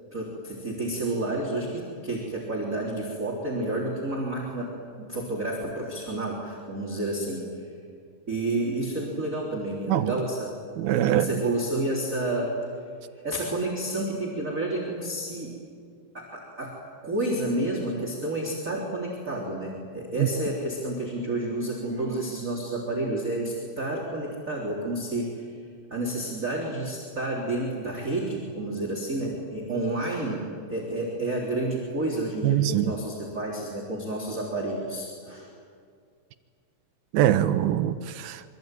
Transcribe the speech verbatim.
Tem celulares hoje que, que a qualidade de foto é melhor do que uma máquina fotográfica profissional, vamos dizer assim. E isso é muito legal também, é legal essa, é. essa evolução e essa, essa conexão que tem, porque na verdade é como se a, a coisa mesmo, a questão é estar conectado, né? Essa é a questão que a gente hoje usa com todos esses nossos aparelhos, é estar conectado, é como se a necessidade de estar dentro da rede, vamos dizer assim, né? Online é, é, é a grande coisa hoje em dia com os nossos devices, né? Com os nossos aparelhos. É, o...